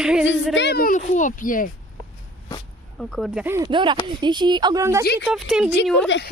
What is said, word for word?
To jest demon, chłopie. O kurde. Dobra, jeśli oglądacie to w tym dniu...